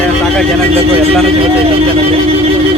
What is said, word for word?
ಸಾಕಾಗಿ ಏನಾಗಬೇಕು ಎಲ್ಲನೂ ಸಿಗುತ್ತೆ ಈ ಸಂತೆನಲ್ಲಿ.